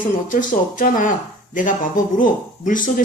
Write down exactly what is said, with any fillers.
어쩔 수 없잖아. 내가 마법으로 물속에